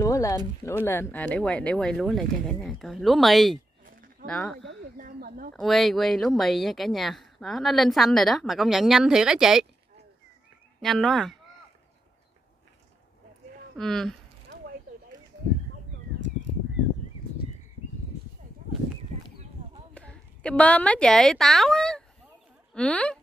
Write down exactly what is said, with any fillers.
Lúa lên, lúa lên. À để quay để quay lúa lại cho cả nhà coi. Lúa mì. Đó. Quê quê lúa mì nha cả nhà. Đó, nó lên xanh rồi đó, mà công nhận nhanh thiệt á chị. Nhanh quá à. Ừ. Cái bơm á chị, táo á. Ừ.